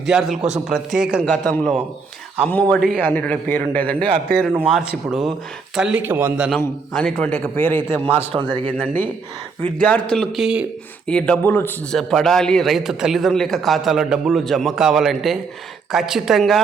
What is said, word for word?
విద్యార్థుల కోసం ప్రత్యేకం గతంలో అమ్మఒడి అనేటువంటి పేరు ఉండేదండి. ఆ పేరును మార్చి ఇప్పుడు తల్లికి వందనం అనేటువంటి ఒక పేరు అయితే మార్చడం జరిగిందండి. విద్యార్థులకి ఈ డబ్బులు పడాలి, రైతు తల్లిదండ్రుల యొక్క ఖాతాలో డబ్బులు జమ కావాలంటే ఖచ్చితంగా